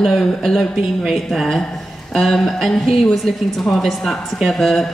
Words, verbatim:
low, a low bean rate there, um, and he was looking to harvest that together